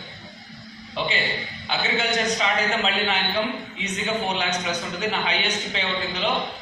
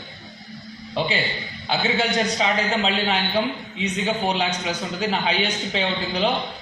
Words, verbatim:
Okay, agriculture start అయితే మళ్ళీ నా ఇన్కమ్ ఈజీగా ఫోర్ ల్యాక్స్ ప్లస్ ఉంటుంది. నా హైయెస్ట్ పే అవుట్ ఇందులో